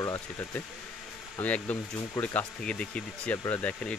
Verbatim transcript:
করা আছে এটাতে। আমি একদম জুম করে কাছ থেকে দেখিয়ে দিচ্ছি, আপনারা দেখেন।